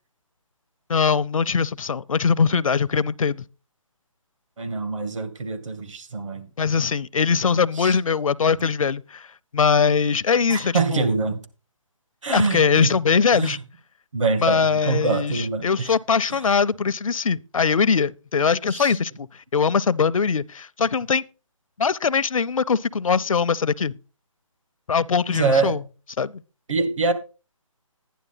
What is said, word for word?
Não, não tive essa opção. Não tive essa oportunidade, eu queria muito ter ido. Ai, não, mas eu queria ter visto também. Mas assim, eles são os amores do meu, eu adoro aqueles velhos. Mas é isso, é Aquele, tipo. né? É, porque eles estão bem velhos. Bem, velho, concordo, tudo Mas bem. eu sou apaixonado por esse D C. Aí eu iria. Entendeu? Eu acho que é só isso. É, tipo, eu amo essa banda, eu iria. Só que não tem basicamente nenhuma que eu fico, nossa, eu amo essa daqui. Ao ponto de ir no Zé, show, sabe? e, e é